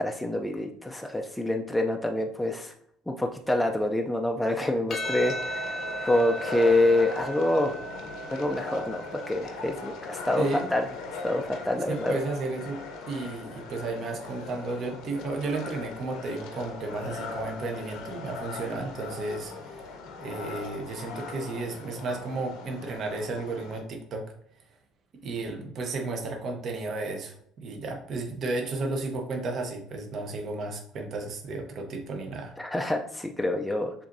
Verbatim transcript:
estar haciendo videitos, a ver si le entreno también pues un poquito al algoritmo, ¿no? Para que me muestre como que algo, algo mejor, ¿no? Porque Facebook ha estado sí. fatal, ha estado fatal, la sí, verdad. Puedes hacer eso y, y pues ahí me vas contando, yo, yo lo entrené como te digo, con temas así como emprendimiento y me ha funcionado, entonces eh, yo siento que sí, es, es más como entrenar ese algoritmo en TikTok y pues se muestra contenido de eso. Y ya, pues de hecho solo sigo cuentas así, pues no sigo más cuentas de otro tipo ni nada. Sí, creo yo.